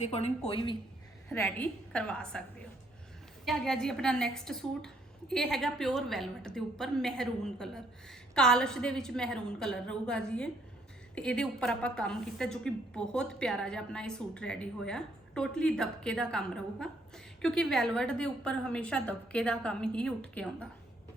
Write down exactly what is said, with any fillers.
ਦੇ ਅਕੋਰਡਿੰਗ ਕੋਈ ਵੀ ਰੈਡੀ ਕਰਵਾ ਸਕਦੇ ਹੋ। ਆ ਗਿਆ ਜੀ ਆਪਣਾ ਨੈਕਸਟ ਸੂਟ। ਇਹ ਹੈਗਾ ਪਿਓਰ ਵੈਲਵਟ ਦੇ ਉੱਪਰ ਮਹਿਰੂਨ ਕਲਰ, ਕਾਲਸ਼ ਦੇ ਵਿੱਚ ਮਹਿਰੂਨ ਕਲਰ ਰਹੂਗਾ ਜੀ ਇਹ। ਤੇ ਇਹਦੇ ਉੱਪਰ ਆਪਾਂ ਕੰਮ ਕੀਤਾ ਜੋ ਕਿ ਬਹੁਤ ਪਿਆਰਾ ਜਿਹਾ ਆਪਣਾ ਇਹ ਸੂਟ ਰੈਡੀ ਹੋਇਆ। ਟੋਟਲੀ ਦਬਕੇ ਦਾ ਕੰਮ ਰਹੂਗਾ, ਕਿਉਂਕਿ ਵੈਲਵਟ ਦੇ ਉੱਪਰ ਹਮੇਸ਼ਾ ਦਬਕੇ ਦਾ ਕੰਮ ਹੀ ਉੱਠ ਕੇ ਆਉਂਦਾ।